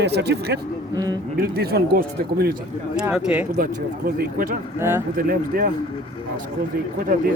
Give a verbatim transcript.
a certificate. Mm. This one goes to the community. Yeah. Okay. Put that across the equator. Yeah. Put the names there. Across the equator. There.